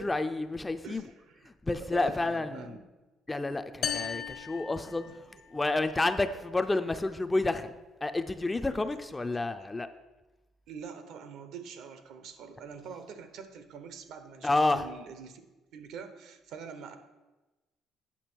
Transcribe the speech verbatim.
رأي مش هيسيبه. بس لا فعلا لا لا لا كشو اصلا. وانت عندك برضه لما سولجر بوي دخل انت did you read the comics ولا لا؟ لا طبعا ما قدرتش اقرا الكوميكس خالص. انا طبعا قلت لك انا اكتشفت الكوميكس بعد ما نشوف آه. الفيلم كده. فانا لما